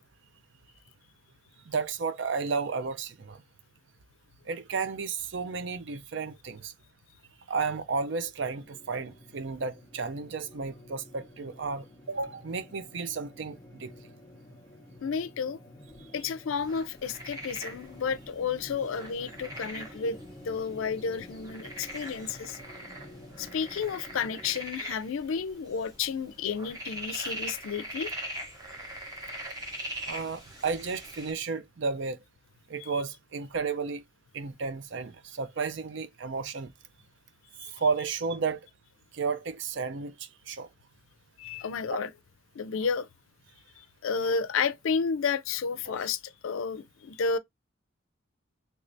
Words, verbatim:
That's what I love about cinema. It can be so many different things. I am always trying to find film that challenges my perspective or make me feel something deeply. Me too. It's a form of escapism, but also a way to connect with the wider human experiences. Speaking of connection, have you been watching any T V series lately? Uh, I just finished The Whale. It was incredibly intense and surprisingly emotional for a show that chaotic sandwich shop. Oh my god, the beer. Uh, I pinged that so fast. Uh, the